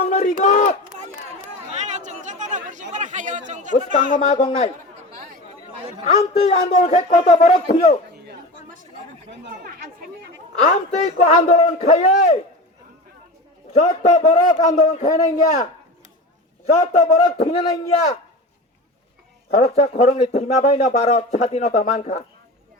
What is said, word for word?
Rigot. Uskang ma gong nai. Amtui andolon ke koto borok thilo. Amtui ko andolon khaye. Joto borok andolon khaye nai ya. Joto borok thile nai ya. Saroksa khorong ni thima bai na Bharat স্বাধীনতা মানখা.